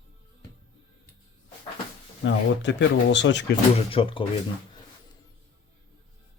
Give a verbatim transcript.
А, от тепер волосочки дуже чітко видно.